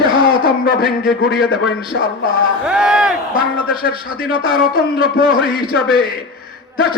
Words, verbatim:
হাত আমরা ভেঙে গুড়িয়ে দেব ইনশাআল্লাহ। বাংলাদেশের স্বাধীনতার অতন্দ্র প্রহরী হিসেবে